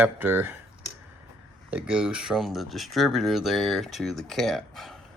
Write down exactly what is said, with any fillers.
adapter that goes from the distributor there to the cap.